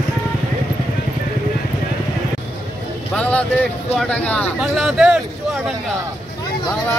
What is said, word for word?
Bangladesh Chuadanga, Bangladesh Chuadanga, Bangla